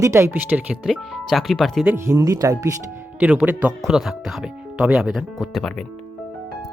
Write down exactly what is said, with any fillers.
হিন্দি টাইপিস্টের ক্ষেত্রে চাকরি প্রার্থীদের হিন্দি টাইপিস্টের উপরে দক্ষতা থাকতে হবে, তবে আবেদন করতে পারবেন।